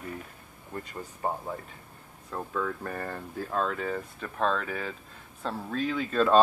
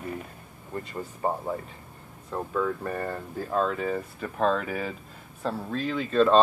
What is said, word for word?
movie, which was Spotlight. So Birdman, The Artist, Departed, some really good